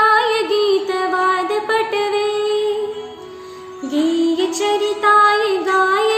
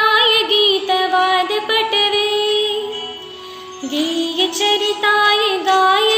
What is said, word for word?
गीतवाद पटवे गेय चरिताय गाय